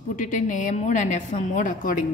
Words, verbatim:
put it in A M mode and F M mode accordingly.